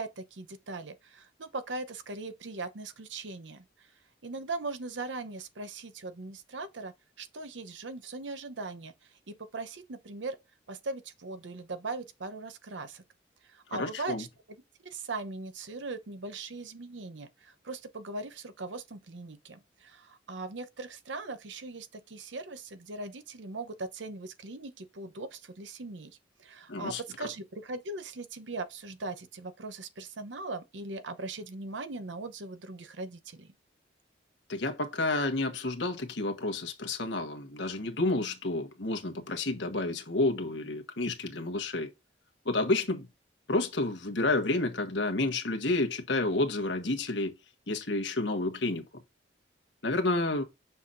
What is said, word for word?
такие детали, но пока это скорее приятное исключение. Иногда можно заранее спросить у администратора, что есть в зоне, в зоне ожидания, и попросить, например, поставить воду или добавить пару раскрасок. А Хорошо. бывает, что родители сами инициируют небольшие изменения, просто поговорив с руководством клиники. А в некоторых странах еще есть такие сервисы, где родители могут оценивать клиники по удобству для семей. Ну, А, супер. Подскажи, приходилось ли тебе обсуждать эти вопросы с персоналом или обращать внимание на отзывы других родителей? Да я пока не обсуждал такие вопросы с персоналом. Даже не думал, что можно попросить добавить воду или книжки для малышей. Вот обычно просто выбираю время, когда меньше людей, читаю отзывы родителей, если ищу новую клинику. Наверное,